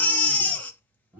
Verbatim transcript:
(no speech)